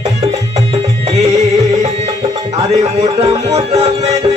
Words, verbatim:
अरे मोटा मोटा में